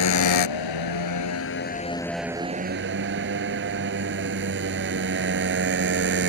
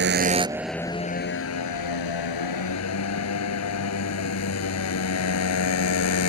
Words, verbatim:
(no speech)